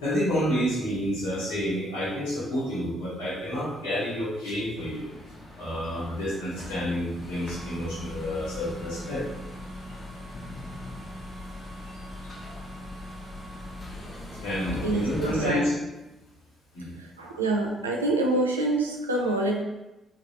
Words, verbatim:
Healthy boundaries means uh, saying, I can support you, but I cannot carry your pain for you. Uh, this understanding brings emotional uh, self respect. And you Yes, know, sometimes exactly. Yeah, I think emotions come all at